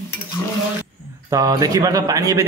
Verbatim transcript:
ତ देखि पार पानी